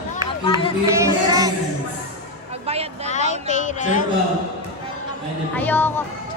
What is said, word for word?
Magbayad na. Ay, parents. Ayoko.